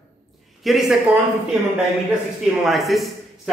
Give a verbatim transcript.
Here is a cone fifty millimeters diameter, sixty millimeter axis.